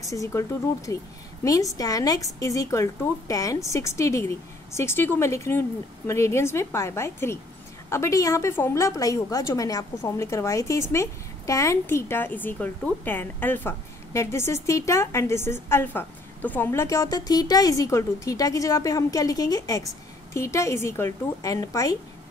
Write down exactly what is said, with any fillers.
x is equal to root three, means tan x is equal to tan sixty degree. Sixty को मैं लिख रही हूँ radiance में पाई बाय थ्री. अब बेटे यहाँ पे फॉर्मूला अप्लाई होगा जो मैंने आपको फॉर्मूले करवाए थे. इसमें tan theta is equal to tan alpha, that this is theta and this is alpha. तो फॉर्मूला क्या होता है, theta is equal to, theta की जगह पे हम क्या लिखेंगे x, theta is equal to n pi